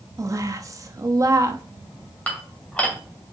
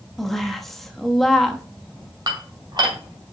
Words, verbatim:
Alas, alas!